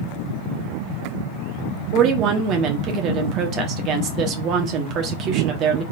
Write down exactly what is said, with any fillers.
forty-one women picketed in protest against this wanton persecution of their